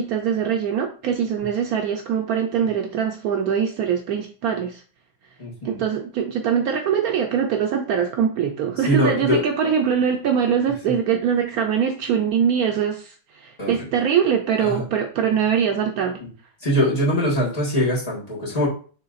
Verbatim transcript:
de ese relleno que sí son necesarias como para entender el trasfondo de historias principales. Ujú. Entonces, yo, yo también te recomendaría que no te lo saltaras completo. Sí, O sea, no, yo sé que, de- por ejemplo, lo del tema de los, ex- es que los exámenes Chunin y eso es, es horrible. terrible, pero, Ajá. pero, pero no deberías saltarlo. Sí, yo, yo no me lo salto a ciegas tampoco. Es como